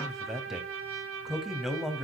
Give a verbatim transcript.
For that day, Koki no longer